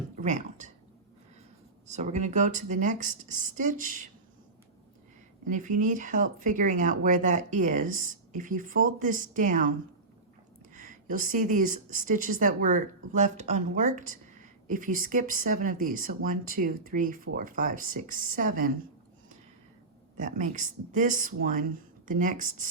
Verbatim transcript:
round. So we're going to go to the next stitch, and if you need help figuring out where that is, if you fold this down, you'll see these stitches that were left unworked. If you skip seven of these, so one, two, three, four, five, six, seven, that makes this one the next